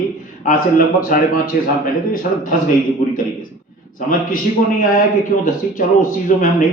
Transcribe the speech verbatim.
आज से लगभग साढ़े पाँच छः साल पहले, तो ये सड़क धंस गई थी पूरी तरीके से। समझ किसी को नहीं आया कि क्यों धंसी। चलो उस चीज़ों में हम नहीं